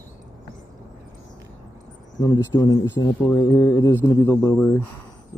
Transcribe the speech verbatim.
I'm just doing an example right here. It is going to be the lower